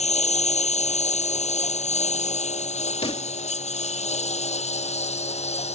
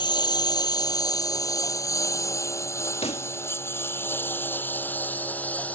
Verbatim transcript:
(no speech)